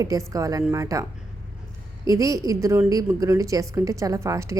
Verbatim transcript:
పెట్టేసుకోవాలన్నమాట. ఇది ఇద్దరుండి ముగ్గురుండి చేసుకుంటే చాలా ఫాస్ట్గా